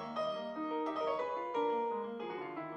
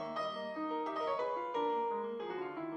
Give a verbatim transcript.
(no speech)